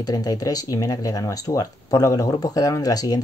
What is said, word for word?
treinta y tres y Menak le ganó a Stuart, por lo que los grupos quedaron de la siguiente